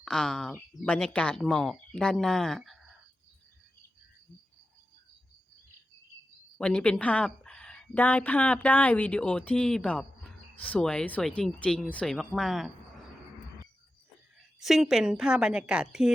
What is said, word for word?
บรรยากาศหมอกด้านหน้าวันนี้เป็นภาพได้ภาพได้วิดีโอที่แบบสวยสวยจริงๆสวยมากๆซึ่งเป็นภาพบรรยากาศที่